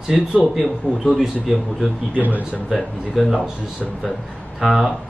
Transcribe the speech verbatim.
其实做辩护，做律师辩护，就是以辩护人身份以及跟老师身份，他